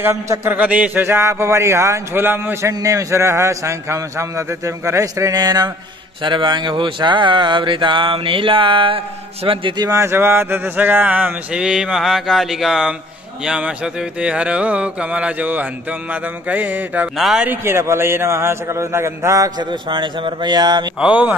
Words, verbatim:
चक्रकदेशचापरिहाञ्छूलं शून्यं शिरः शङ्खं समदतिं करैस्त्रिणेन सर्वाङ्गभूषावृतां नीला स्मद्युतिमासवादशगां शिवी महाकालिकां यामशतुते हरो कमलजो हन्तुं मदं कैट नारिकेलफलये नमः सकलगन्धाक्षतुष्पाणि समर्पयामि। ओम